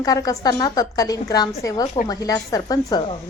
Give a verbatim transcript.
कारक असताना तत्कालीन ग्रामसेवक व महिला सरपंच